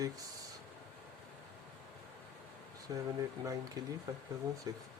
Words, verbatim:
six seven eight nine के लिए five thousand six